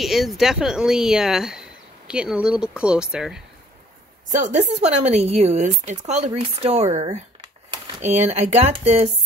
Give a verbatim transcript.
is definitely uh, getting a little bit closer. So this is what I'm going to use. It's called a restorer, and I got this